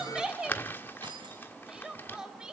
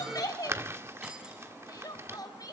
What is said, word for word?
me! They don't know me!